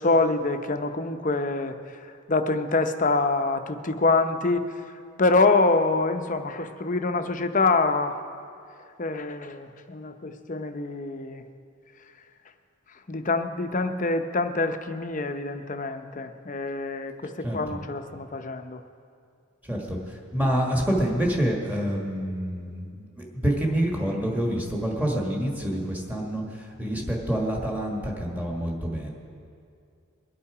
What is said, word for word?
solide che hanno comunque dato in testa a tutti quanti, però insomma costruire una società è una questione di, di, tan- di tante, tante alchimie evidentemente, e queste qua Certo, non ce la stanno facendo. certo. Ma ascolta, invece, ehm, perché mi ricordo che ho visto qualcosa all'inizio di quest'anno rispetto all'Atalanta che andava molto bene.